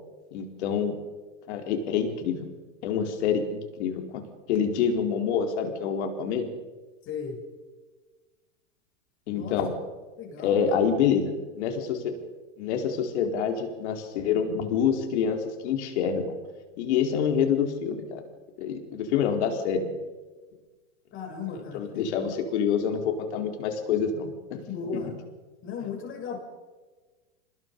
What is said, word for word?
Então, cara, é, é incrível. É uma série incrível. Com aquele Jason Momoa, sabe, que é o Aquaman? Sei. Nossa, Então, legal, é, aí cara. beleza. Nessa, socie- nessa sociedade nasceram duas crianças que enxergam. E esse é o enredo do filme, cara. E- Do filme não, da série. Caramba, cara, Pra que deixar legal. você curioso, eu não vou contar muito mais coisas, não. Boa. Não, muito legal.